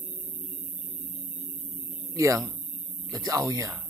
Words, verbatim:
Yang, let's out here.